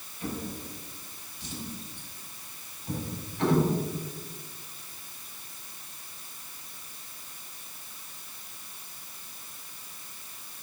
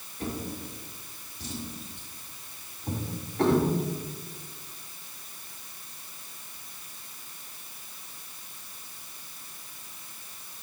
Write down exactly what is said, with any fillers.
(no speech)